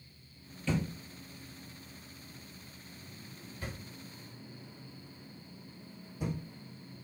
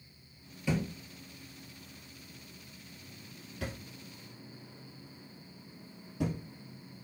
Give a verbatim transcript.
(no speech)